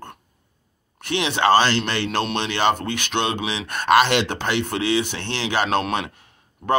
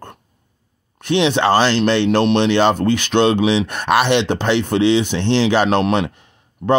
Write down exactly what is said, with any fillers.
She didn't say, oh, I ain't made no money off it. We struggling. I had to pay for this and he ain't got no money. Bro,